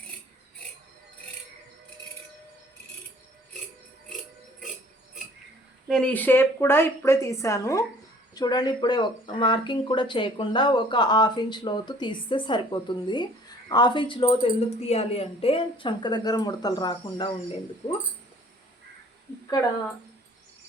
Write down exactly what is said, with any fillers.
నేను ఈ షేప్ కూడా ఇప్పుడే తీసాను చూడండి. ఇప్పుడే మార్కింగ్ కూడా చేయకుండా ఒక హాఫ్ ఇంచ్ లోతు తీస్తే సరిపోతుంది. హాఫ్ ఇంచ్ లోతు ఎందుకు తీయాలి అంటే చంక దగ్గర ముడతలు రాకుండా ఉండేందుకు. ఇక్కడ